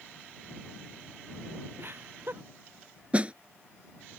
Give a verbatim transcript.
(no speech)